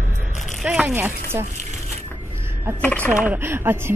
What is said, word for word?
To ja nie chcę. A ty co? A ty